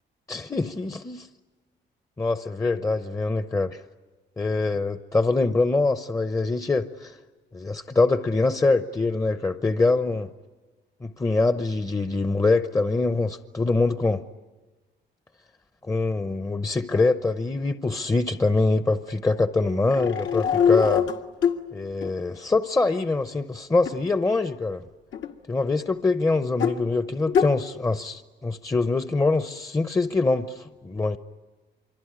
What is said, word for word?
Nossa, é verdade mesmo, né, cara? É, eu tava lembrando, nossa, mas a gente é. As tal da criança é arteiro, né, cara? Pegar um, um punhado de, de, de moleque também, uns- todo mundo com, com uma bicicleta ali e ir pro sítio também, ir pra ficar catando manga, pra ficar. É, só pra sair mesmo assim. pra- Nossa, ia longe, cara. Tem uma vez que eu peguei uns amigos meus aqui, eu tenho uns, umas- uns tios meus que moram cinco seis quilômetros longe.